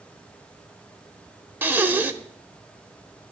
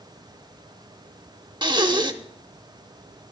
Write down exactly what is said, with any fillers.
(no speech)